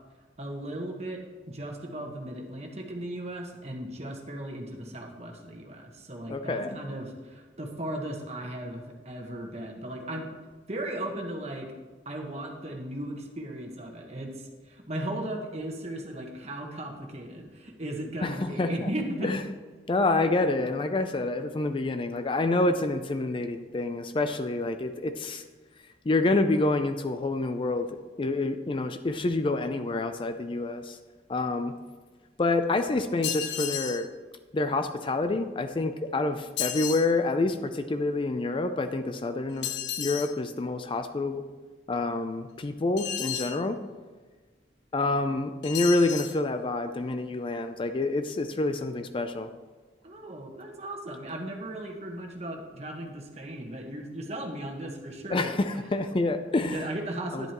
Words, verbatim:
a little bit just above the mid-Atlantic in the U S and just barely into the southwest of the U S. So like okay. that's kind of the farthest I have ever been. But like I'm very open to like I want the new experience of it. It's my holdup is seriously like how complicated is it gonna be? No, I get it. And like I said from the beginning, like I know it's an intimidating thing, especially like it, it's you're going to be going into a whole new world, you know, if should you go anywhere outside the U S. Um, but I say Spain just for their their hospitality. I think out of everywhere, at least particularly in Europe, I think the southern of Europe is the most hospitable um, people in general. Um, and you're really going to feel that vibe the minute you land. Like it, it's it's really something special. Oh, that's awesome. I've never really heard much about traveling to Spain, but you're, you're selling me on this for sure. yeah. yeah. I get the hospitality.